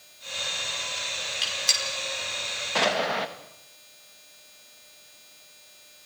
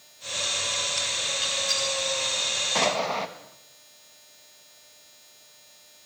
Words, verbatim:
(no speech)